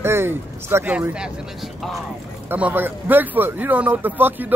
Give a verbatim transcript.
Hey, Stackery. That motherfucker. Bigfoot, you don't know what the fuck you doing.